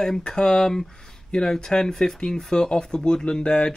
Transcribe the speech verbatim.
let him come, you know, ten, fifteen foot off the woodland edge.